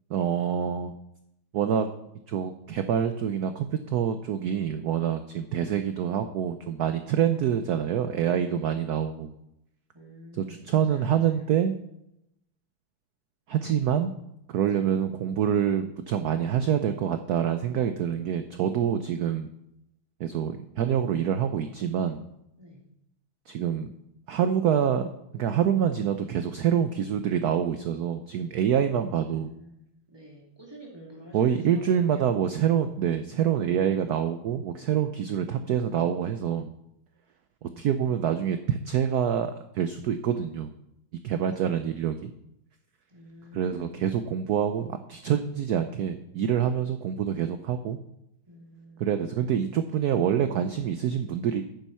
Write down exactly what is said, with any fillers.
어, 워낙 이쪽 개발 쪽이나 컴퓨터 쪽이 워낙 지금 대세기도 하고 좀 많이 트렌드잖아요. 에이아이도 많이 나오고. 그래서 추천은 하는데, 하지만 그러려면 공부를 무척 많이 하셔야 될 것 같다라는 생각이 드는 게, 저도 지금 계속 현역으로 일을 하고 있지만 지금 하루가 그러니까 하루만 지나도 계속 새로운 기술들이 나오고 있어서 지금 에이아이만 봐도 거의 일주일마다 뭐 새로운 네, 새로운 에이아이가 나오고 뭐 새로운 기술을 탑재해서 나오고 해서 어떻게 보면 나중에 대체가 될 수도 있거든요. 이 개발자는 인력이. 그래서 계속 공부하고 아, 뒤처지지 않게 일을 하면서 공부도 계속 하고 그래야 돼서. 근데 이쪽 분야에 원래 관심이 있으신 분들이